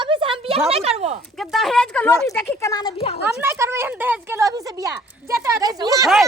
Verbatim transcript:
अभी से हम बियाह नहीं करबो के दहेज के लोभी देखि केना ने बियाह हम नहीं करबै हम दहेज के लोभी से बियाह जेते बियाह